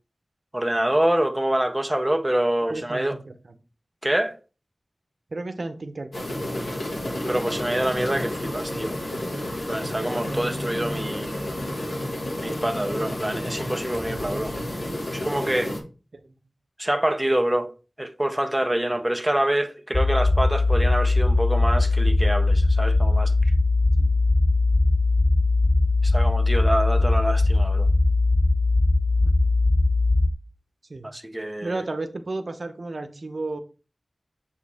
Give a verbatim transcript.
ordenador o cómo va la cosa, bro, pero Creo que se me está ha en ido. Tinkercad. ¿Qué? Creo que está en Tinkercad. Pero pues se me ha ido la mierda que flipas, tío. En plan, está como todo destruido mi... mis patas, bro. En plan, es imposible unirla, bro. Es como que se ha partido, bro. Es por falta de relleno, pero es que a la vez creo que las patas podrían haber sido un poco más cliqueables, ¿sabes? Como más... Sí. Está como, tío, da, da toda la lástima, bro. Sí. Así que... Pero tal vez te puedo pasar como el archivo